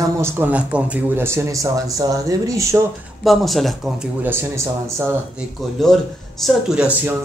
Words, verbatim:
Vamos con las configuraciones avanzadas de brillo, vamos a las configuraciones avanzadas de color, saturación,